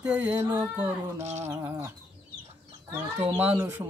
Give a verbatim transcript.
এলো করোনা, কত মানুষ